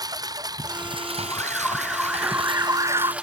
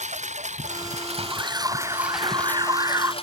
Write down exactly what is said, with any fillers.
(no speech)